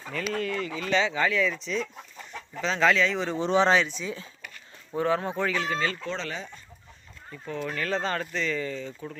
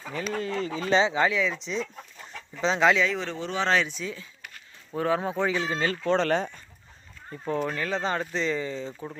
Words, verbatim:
நெல் இல்லை, காலி ஆயிடுச்சு. இப்போ தான் காலி ஆகி ஒரு ஒரு வாரம் ஆயிடுச்சு. ஒரு வாரமாக கோழிகளுக்கு நெல் போடலை. இப்போது நெல்லை தான் அடுத்து கொடுக்கலாம்.